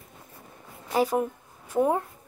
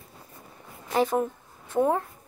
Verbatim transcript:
iPhone four.